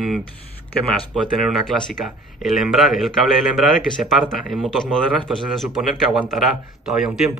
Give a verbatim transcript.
¿Qué más? Puede tener una clásica, el embrague, el cable del embrague que se parta en motos modernas, pues es de suponer que aguantará todavía un tiempo.